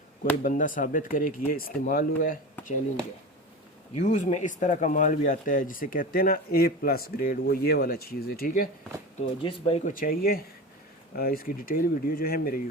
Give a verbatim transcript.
कोई बंदा साबित करे कि ये इस्तेमाल हुआ है, चैलेंज है। यूज़ में इस तरह का माल भी आता है जिसे कहते हैं ना ए प्लस ग्रेड, वो ये वाला चीज़ है, ठीक है। तो जिस भाई को चाहिए इसकी डिटेल वीडियो जो है मेरे